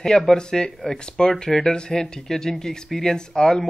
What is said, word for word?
या बर से एक्सपर्ट ट्रेडर्स हैं, ठीक है, जिनकी एक्सपीरियंस ऑलमोस्ट